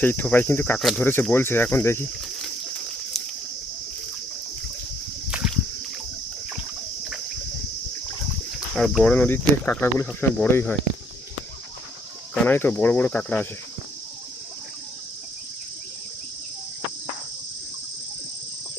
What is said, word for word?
সেই থোপায় কিন্তু কাঁকড়া ধরেছে বলছে, এখন দেখি। আর বড় নদীতে কাঁকড়াগুলো সবসময় বড়ই হয়, কানায় তো বড় বড় কাঁকড়া আছে।